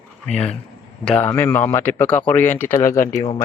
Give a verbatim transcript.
Ayan. Dami, mga matipagka-kuryente talaga, hindi mo